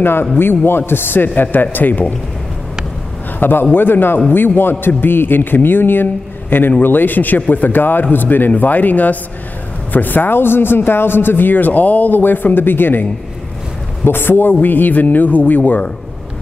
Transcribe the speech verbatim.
not we want to sit at that table, about whether or not we want to be in communion and in relationship with a God who's been inviting us for thousands and thousands of years, all the way from the beginning, before we even knew who we were.